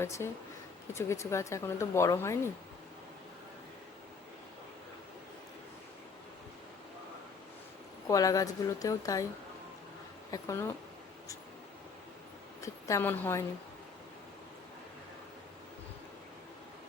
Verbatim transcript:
আছে, কিছু কিছু গাছ এখনো তো বড় হয়নি। কলা গাছগুলোতেও তাই, এখনো ঠিক তেমন হয়নি।